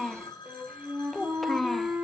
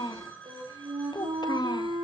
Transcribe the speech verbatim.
Tupa.